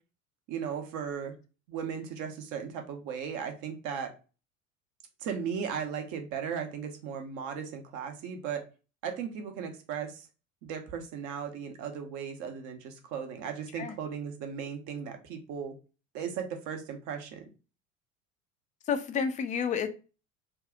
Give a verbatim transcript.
you know, for women to dress a certain type of way. I think that to me, I like it better. I think it's more modest and classy, but I think people can express their personality in other ways other than just clothing. I just think Sure. clothing is the main thing that people it's like the first impression. So f then for you, it